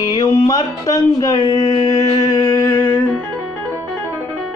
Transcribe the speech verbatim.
அர்த்தங்கள்